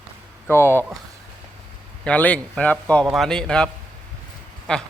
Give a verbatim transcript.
ก็งานเร่งนะครับก็ประมาณนี้นะครับอ่ะ